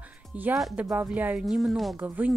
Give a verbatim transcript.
я добавляю немного ванили.